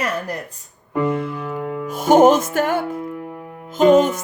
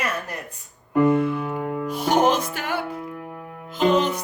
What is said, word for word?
And it's whole step, whole step.